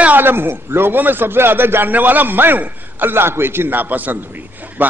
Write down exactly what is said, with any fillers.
आलम हूं, लोगों में सबसे ज्यादा जानने वाला मैं हूं, अल्लाह को ये चीज नापसंद हुई।